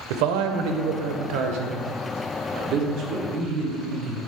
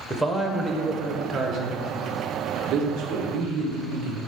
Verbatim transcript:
If I were to give up advertising, business would be